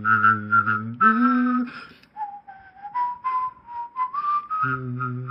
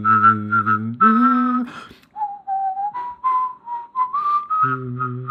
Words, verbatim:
(no speech)